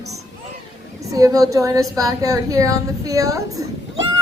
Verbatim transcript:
See if he'll join us back out here on the field.